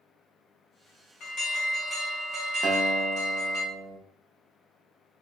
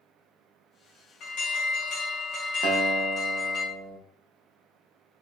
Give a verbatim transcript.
(no speech)